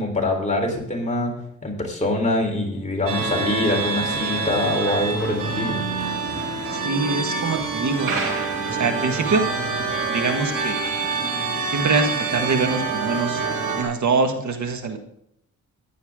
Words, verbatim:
como para hablar ese tema en persona y, digamos, salir a alguna cita o algo por el estilo? Sí, es como te digo, o sea, al principio, digamos que siempre vas a tratar de vernos por lo menos unas dos o tres veces al,